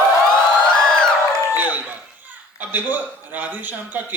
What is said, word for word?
अब देखो राधे श्याम का